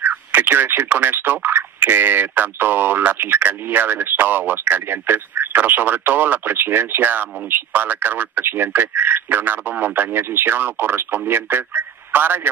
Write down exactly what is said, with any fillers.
¿Qué quiero decir con esto? Que tanto la Fiscalía del Estado de Aguascalientes, pero sobre todo la presidencia municipal a cargo del presidente Leonardo Montañez, hicieron lo correspondiente para llevar